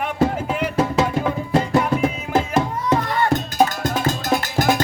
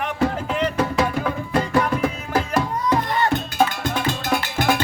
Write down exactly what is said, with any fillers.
(no speech)